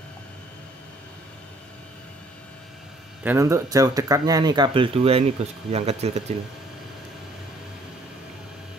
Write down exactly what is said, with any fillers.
Dan untuk jauh dekatnya ini kabel dua ini bosku, yang kecil-kecil.